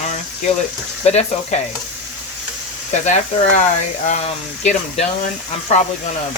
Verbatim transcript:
skillet, but that's okay. Because after I um, get them done, I'm probably going to